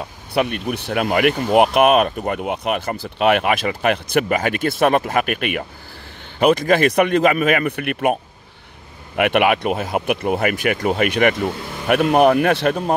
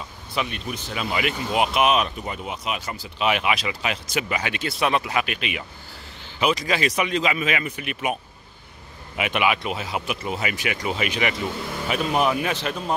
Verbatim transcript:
صلي تقول السلام عليكم وقار، تقعد وقار خمس دقائق عشر دقائق تسبح. هذه كي الصلاة الحقيقية. هو تلقاه يصلي ويعمل يعمل في لي بلان، هاي طلعت له، هاي هبطت له، هاي مشات له، هاي جرات له. هذوما الناس هذوما